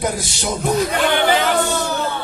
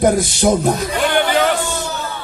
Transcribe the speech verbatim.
persona.